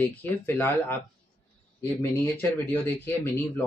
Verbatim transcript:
देखिए फिलहाल आप ये मिनिएचर वीडियो देखिए, मिनी व्लॉग